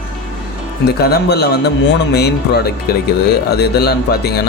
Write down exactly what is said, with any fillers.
இந்த கதம்பல்ல வந்து மூணு மெயின் ப்ராடக்ட் கிடைக்குது. அது எதெல்லாம் பார்த்தீங்கன்னா